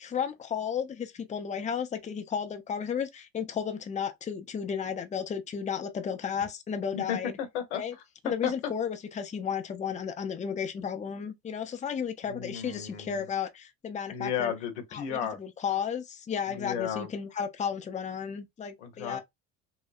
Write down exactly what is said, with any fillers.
Trump called his people in the White House, like, he called the Congress members and told them to not to to deny that bill, to to not let the bill pass, and the bill died, right? And the reason for it was because he wanted to run on the on the immigration problem, you know? So it's not like you really care about the issue, just you care Mm. about the Yeah, manufacturing the the outrages it P R. would cause. Yeah, exactly, so you Yeah. can have a problem to run on, like, but yeah. Exactly.